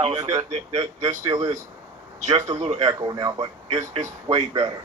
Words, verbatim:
Yeah, there, there, there still is just a little echo now, but it's, it's way better.